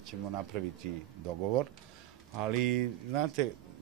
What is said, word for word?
ćemo napraviti dogovor, ali znate,